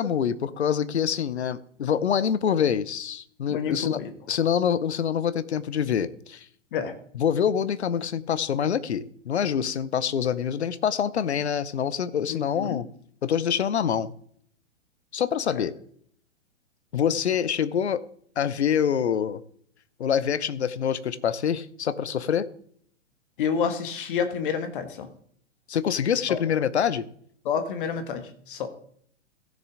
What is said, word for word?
Kamui, por causa que, assim, né? Um anime por vez. Um anime senão, por vez. Senão, não, senão não vou ter tempo de ver. É. Vou ver o Golden Kamuy que você me passou, mas aqui, não é justo, você me passou os animes, eu tenho que te passar um também, né? Senão, você, senão uhum. eu tô te deixando na mão. Só pra saber, você chegou a ver o, o live action do Death Note que eu te passei, só pra sofrer? Eu assisti a primeira metade só. Você conseguiu assistir só. a primeira metade? Só a primeira metade, só.